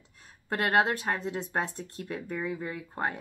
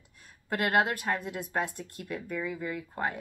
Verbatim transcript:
But at other times it is best to keep it very, very quiet.